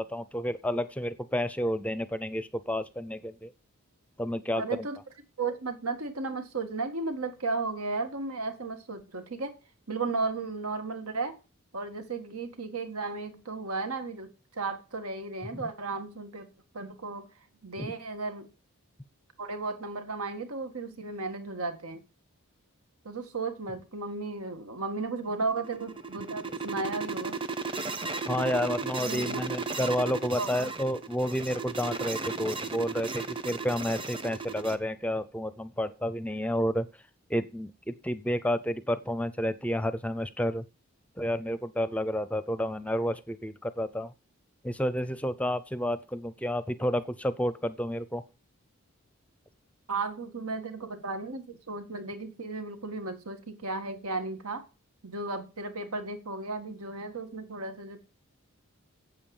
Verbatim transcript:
जाता हूँ तो फिर अलग से मेरे को पैसे और देने पड़ेंगे इसको पास करने के लिए। तो मैं क्या अरे तो करूँगा? तुम सोच मत ना, तो इतना मत सोचना कि मतलब क्या हो गया यार, तुम ऐसे मत सोचो, ठीक है। बिल्कुल नॉर्मल नॉर्मल रहे। और जैसे कि ठीक है, एग्जाम एक तो हुआ है ना अभी, तो चार तो रह ही रहे हैं, तो आराम से उन पेपर को दे। अगर थोड़े बहुत नंबर कम आएंगे तो वो फिर उसी में मैनेज हो जाते हैं। तो तू सोच मत कि मम्मी मम्मी ने कुछ बोला होगा तेरे को, दो चार सुनाया भी होगा। हाँ यार, मतलब अभी मैंने घर वालों को बताया तो वो भी मेरे को डांट रहे थे, बहुत बोल रहे थे कि सिर पे हम ऐसे ही पैसे लगा रहे हैं क्या, तू मतलब पढ़ता भी नहीं है और इत, इतनी बेकार तेरी परफॉर्मेंस रहती है हर सेमेस्टर। तो यार मेरे को डर लग रहा था, थोड़ा मैं नर्वस भी फील कर रहा था। इस वजह से सोचा आपसे बात कर लूँ कि आप ही थोड़ा कुछ सपोर्ट कर दो मेरे को। हाँ तो, तो मैं तेरे को बता रही हूँ ना कि सोच मत, देख इस चीज में बिल्कुल भी मत सोच कि क्या है क्या नहीं था। जो अब तेरा पेपर देख हो गया अभी जो है, तो उसमें थोड़ा सा जो